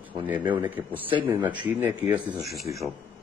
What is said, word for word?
On je imel neke posebne načine, ki jaz nisem še slišal.